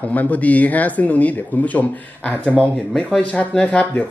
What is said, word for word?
ของมันพอดีฮะซึ่งตรงนี้เดี๋ยวคุณผู้ชมอาจจะมองเห็นไม่ค่อยชัดนะครับเดี๋ยว